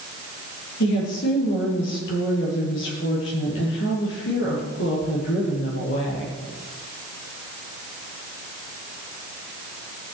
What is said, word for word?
He had soon learned the story of their misfortune and how the fear of Quilp had driven them away.